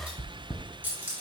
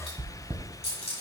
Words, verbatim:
(no speech)